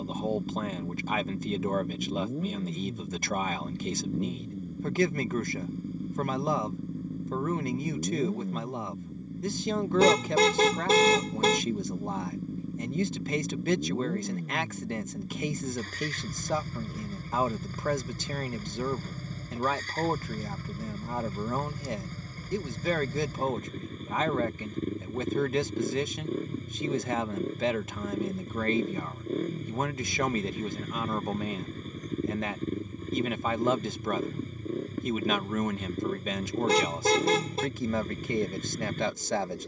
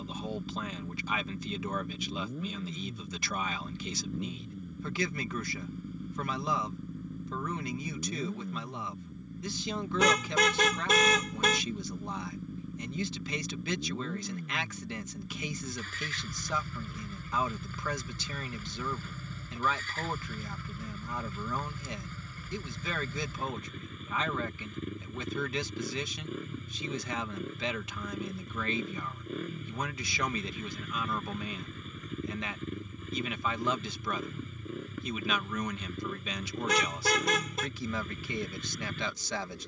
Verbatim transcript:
the whole plan which Ivan Fyodorovich left me on the eve of the trial in case of need. Forgive me, Grusha, for my love, for ruining you too with my love. This young girl kept a scrapbook when she was alive, and used to paste obituaries and accidents and cases of patient suffering in it out of the Presbyterian Observer, and write poetry after them out of her own head. It was very good poetry, but I reckon that with her disposition, she was having a better time in the graveyard. He wanted to show me that he was an honorable man, and that, even if I loved his brother, he would not ruin him for revenge or jealousy. Ricky Mavrikeyevich snapped out savagely.